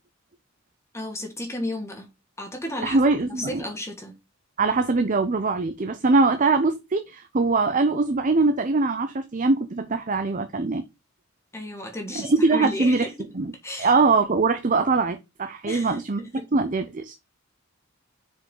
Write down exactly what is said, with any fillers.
آه، وسِبتيه كام يوم بقى؟ أعتقد على حسب حوالي إحنا في صيف أسبوعين، أو شتا. على حسب الجو برافو عليكِ، بس أنا وقتها بُصّي هو قالوا أسبوعين أنا تقريبًا على عشر أيام كنت فتّحنا عليه وأكلناه. أيوه، ما قدرتيش أنتِ بقى تستحملي. هتشمي ريحته كمان، آه وريحته بقى طلعت، أحّيه ما شميته ما قدرتش.